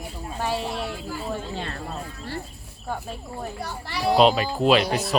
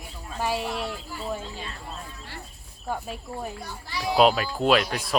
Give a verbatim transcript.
ใบกล้วยเนี่ยเกาะใบกล้วยเกาะใบกล้วยไปซ